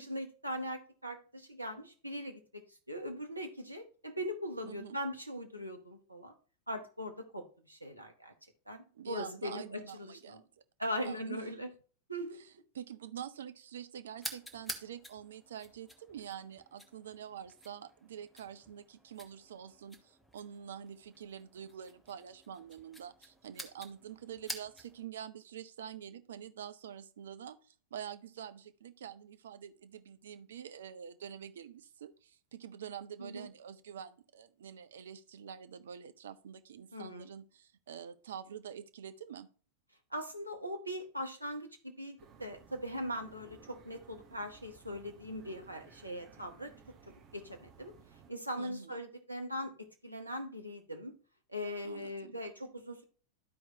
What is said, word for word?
Başına iki tane erkek arkadaşı gelmiş, biriyle gitmek istiyor, öbürüne ekici. E, beni Hı kullanıyordu. hı. Ben bir şey uyduruyordum falan. Artık orada koptu bir şeyler gerçekten. Bir Orası anda benim aydınlanma açılışım. geldi. Aynen Anladım. öyle. Peki bundan sonraki süreçte gerçekten direkt olmayı tercih ettin mi? Yani aklında ne varsa direkt karşındaki kim olursa olsun onunla hani fikirlerini, duygularını paylaşma anlamında. Hani anladığım kadarıyla biraz çekingen bir süreçten gelip hani daha sonrasında da bayağı güzel bir şekilde kendini ifade edebildiğin bir eee, döneme girmişsin. Peki bu dönemde Hı böyle hı. hani özgüvenini eleştiriler ya da böyle etrafındaki Hıı. insanların eee, tavrı da etkiledi mi? Aslında o bir başlangıç gibiydi de tabii hemen böyle çok net olup her şeyi söylediğim bir ha şeye, tabra çok çok geçemedim. Hı İnsanların hı. söylediklerinden etkilenen biriydim, eee, Anladım. ve çok uzun sü